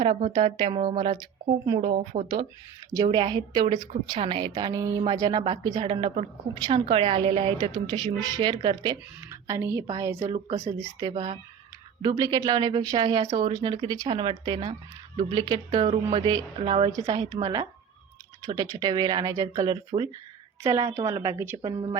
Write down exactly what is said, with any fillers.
खराब होतात, त्यामुळं मला खूप मूड ऑफ होतो. जेवढे आहेत तेवढेच खूप छान आहेत. आणि माझ्या ना बाकी झाडांना पण खूप छान कळ्या आलेल्या आहेत, ते तुमच्याशी मी शेअर करते. आणि हे पहा, याचं लुक कसं दिसते पहा. डुप्लिकेट लावण्यापेक्षा हे असं ओरिजिनल किती छान वाटते ना. डुप्लिकेट रूममध्ये लावायचेच आहेत मला. छोट्या छोट्या वेल आणायच्यात कलरफुल. चला तुम्हाला बाकीचे पण मी